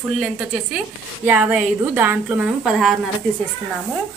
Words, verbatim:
Full length వచ్చేసి యాభై ఐదు, దాంట్లో మనం పదహారున్నర తీసేస్తున్నాము.